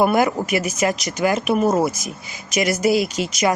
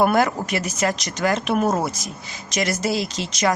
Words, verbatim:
Помер у п'ятдесят четвертому році. Через деякий час